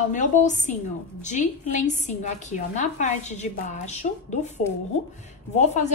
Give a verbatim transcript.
O meu bolsinho de lencinho aqui, ó, na parte de baixo do forro. Vou fazer